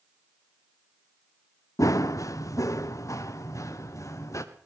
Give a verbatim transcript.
(no speech)